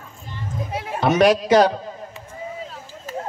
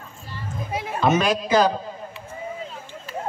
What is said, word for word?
Ambedkar